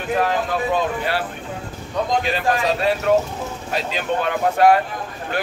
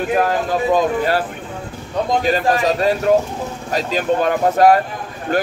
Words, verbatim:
No problem, ¿ya? Si quieren pasar dentro, hay tiempo para pasar.